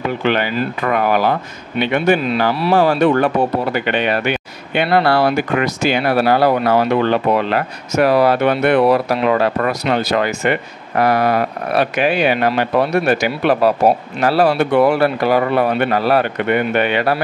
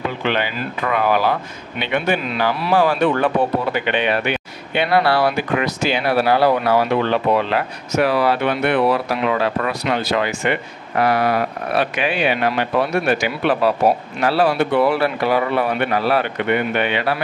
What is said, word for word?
உங்களுக்குள்ளே என்ட்ரு ஆகலாம். இன்றைக்கி வந்து நம்ம வந்து உள்ளே போக போகிறது கிடையாது. ஏன்னா நான் வந்து கிறிஸ்டியன், அதனால் நான் வந்து உள்ளே போகல. ஸோ அது வந்து ஒவ்வொருத்தங்களோட பர்சனல் சாய்ஸு. ஓகே, நம்ம இப்போ வந்து இந்த டெம்பிளை பார்ப்போம். நல்லா வந்து கோல்டன் கலரில் வந்து நல்லா இருக்குது. இந்த இடமே